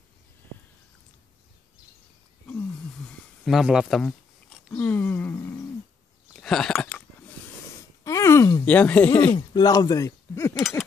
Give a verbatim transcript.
Mam laptam. Mm. Mm. Yummy. Mm. Loud day.